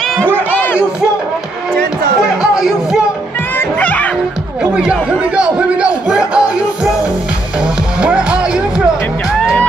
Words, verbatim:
Where are you from? Where are you from? Here we go, here we go, here we go. Where are you from? Where are you from?